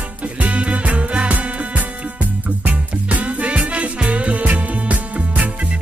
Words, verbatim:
(no speech)